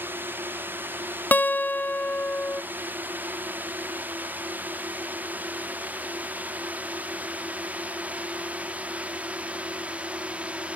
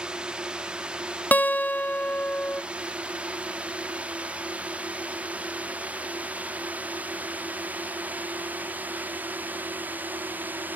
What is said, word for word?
(no speech)